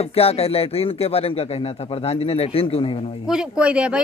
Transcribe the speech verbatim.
क्या कह, लैट्रीन के बारे में क्या कहना था? प्रधान जी ने लैट्रीन क्यों नहीं बनवाई? कुछ कोई दे भाई